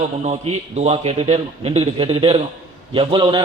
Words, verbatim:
முன்னோக்கி துவா கேட்டுக்கிட்டே இருக்கும், நின்றுக்கிட்டு கேட்டுக்கிட்டே இருக்கும். எவ்வளவு நேரம்